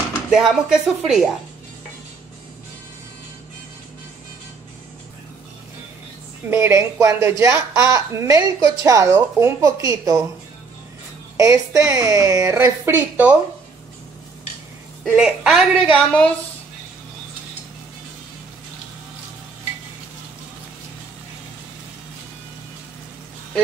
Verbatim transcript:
Dejamos que sofría. Miren, cuando ya ha melcochado un poquito este refrito, le agregamos